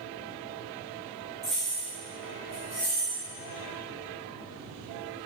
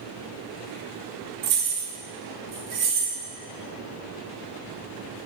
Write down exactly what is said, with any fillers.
(no speech)